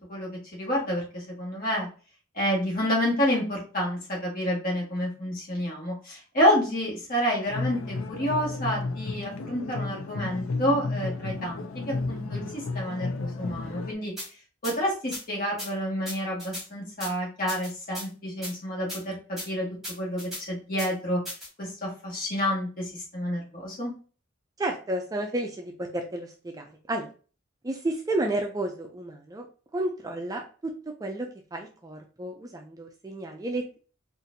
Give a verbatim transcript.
tutto quello che ci riguarda, perché secondo me è di fondamentale importanza capire bene come funzioniamo. E oggi sarei veramente curiosa di affrontare un argomento, ehm, tra i tanti, che è appunto il sistema nervoso umano. Quindi potresti spiegarmelo in maniera abbastanza chiara e semplice, insomma, da poter capire tutto quello che c'è dietro questo affascinante sistema nervoso? Certo, sono felice di potertelo spiegare. Allora, il sistema nervoso umano controlla tutto quello che fa il corpo usando segnali elettrici